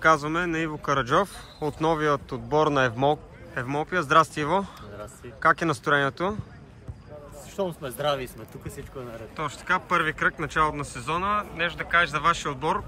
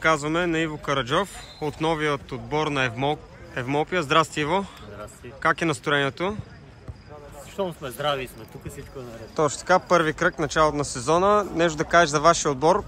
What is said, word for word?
Казваме на Иво Караджов от новият отбор на Евмо... Евмопия. Здрасти, Иво. Здрасти. Как е настроението? Щом сме здрави и сме тук, всичко е наред. Точно така, първи кръг, началото на сезона. Нещо да кажеш за вашия отбор.